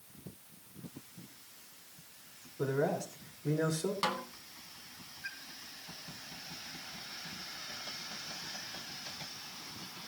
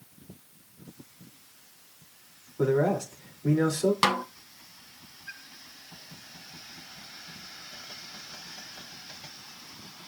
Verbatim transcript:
for the rest. Mi no soto.